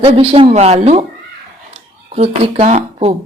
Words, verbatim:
విషయం వాళ్ళు కృతిక